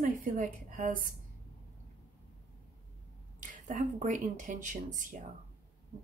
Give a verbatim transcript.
I feel like has, they have great intentions here.